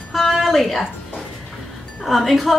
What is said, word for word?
Hi, Leader. Um, in